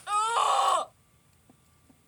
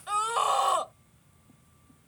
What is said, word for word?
(no speech)